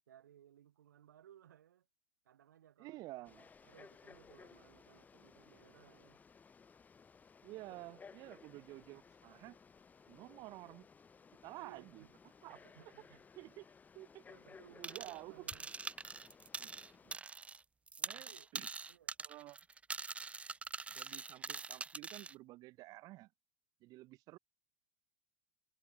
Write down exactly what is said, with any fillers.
cari lingkungan baru lah ya. Kadang aja kalau iya iya iya aku udah jauh-jauh ke sana ngomong orang-orang kita lagi jauh kalau di kampus-kampus itu kan berbagai daerah ya, jadi lebih seru.